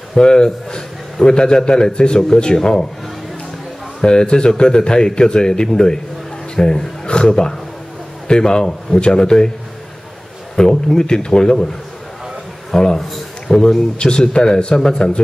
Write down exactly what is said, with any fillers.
我为大家带来这首歌曲哈，呃，这首歌的台语叫做《啉落》，嗯，喝吧，对吗？哦，我讲的对。哎呦，都没点头了，那么好了，我们就是带来上半场。